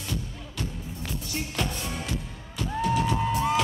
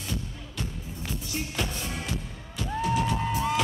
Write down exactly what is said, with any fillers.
She